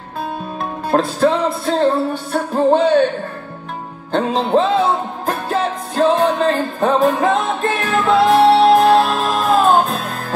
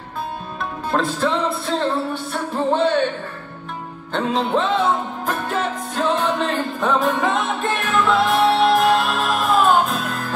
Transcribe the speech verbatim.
When it starts to slip away and the world forgets your name, I will not give up.